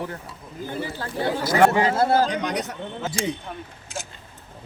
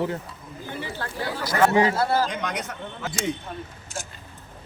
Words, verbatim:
मागे